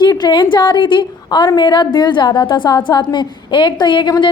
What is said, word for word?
की ट्रेन जा रही थी और मेरा दिल जा रहा था साथ साथ में। एक तो ये कि मुझे